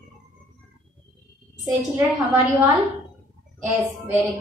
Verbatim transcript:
Say children, how are you all? Yes, very good.